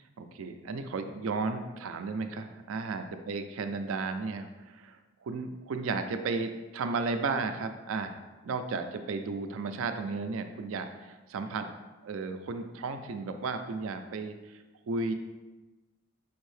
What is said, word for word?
โอเค อันนี้ขอย้อนถามได้ไหมครับอาจะไปแคนาดาเนี่ยคุณคุณอยากจะไปทำอะไรบ้างอะครับอานอกจากจะไปดูธรรมชาติตรงนี้แล้วเนี่ยคุณอยากสัมผัสเอ่อคนท้องถิ่นแบบว่าคุณอยากไปคุย